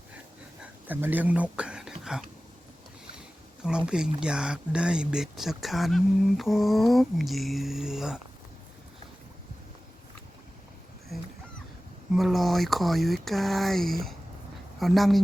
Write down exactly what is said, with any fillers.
แต่มาเลี้ยงนกนะครับต้องร้องเพลงอยากได้เบ็ดสักคันพร้อมเหยื่อมาลอยคออยู่ใกล้เรานั่ง